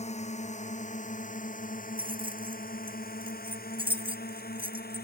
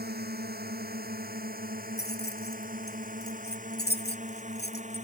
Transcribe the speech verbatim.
(no speech)